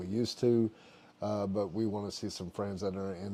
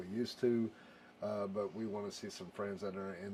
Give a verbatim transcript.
we used to, uh, but we want to see some friends that are in